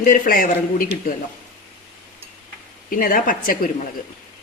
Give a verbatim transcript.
ഇതിൻ്റെ ഒരു ഫ്ലേവറും കൂടി കിട്ടുമല്ലോ. പിന്നെ ഇതാ പച്ച കുരുമുളക്,